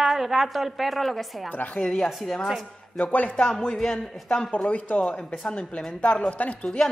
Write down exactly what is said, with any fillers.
el gato, el perro, lo que sea. Tragedias y demás, sí. Lo cual está muy bien, están por lo visto empezando a implementarlo, están estudiando